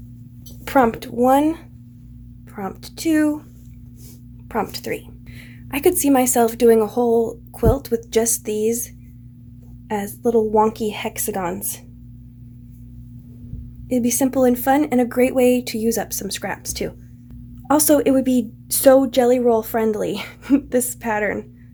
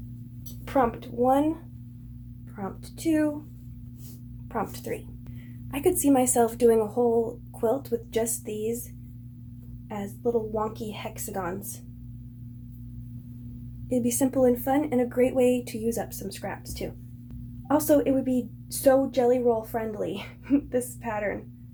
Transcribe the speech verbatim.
prompt one, prompt two, prompt three. I could see myself doing a whole quilt with just these as little wonky hexagons. It'd be simple and fun and a great way to use up some scraps too. Also, it would be so Jelly Roll friendly, this pattern.